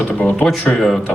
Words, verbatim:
тебе оточує, там